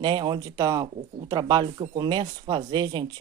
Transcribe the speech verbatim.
né? Onde está o, o trabalho que eu começo a fazer, gente.